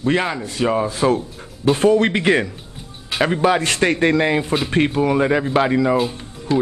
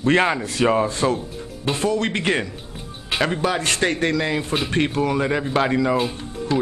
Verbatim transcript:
We honest, y'all. So before we begin, everybody state their name for the people and let everybody know